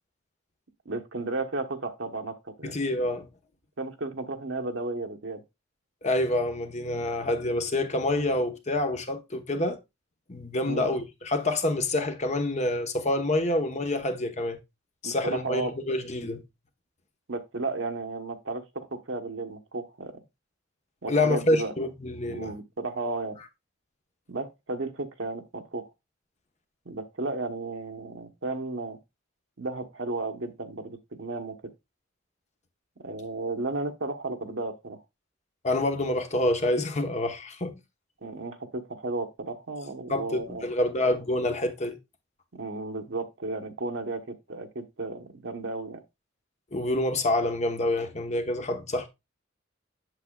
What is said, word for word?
الاسكندريه فيها فسح طبعا اكتر يعني. كتير اه. فيها مشكله مطروح ان هي بدويه بزياده. ايوه مدينة هادية، بس هي كمية وبتاع وشط وكده جامدة امم. قوي، حتى احسن من الساحل كمان. آه، صفاء المية والمية هادية كمان. الساحل بصراحه المية اه. موجة جديدة. بس لا يعني ما بتعرفش تخرج فيها بالليل مطروح. لا ما الحاجات دي فيهاش بقى. خروج بالليل لا. مم، بصراحه اه يعني. بس فدي الفكره يعني في مطروح. بس لا يعني فاهم. دهب حلوة جدا برضه استجمام وكده. آه، اللي أنا نفسي أروح على الغردقة بصراحة. انا برضه ما رحتهاش، عايز ابقى اروح. م- حاسسها حلوة بصراحة خط و الغردقة الجونة الحتة دي. م- بالظبط يعني الجونة دي أكيد أكيد جامدة أوي يعني. وبيقولوا مرسى علم جامدة قوي يعني، كان ليا كذا حد صح.